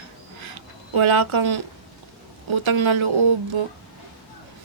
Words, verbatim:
wala kang utang na loob.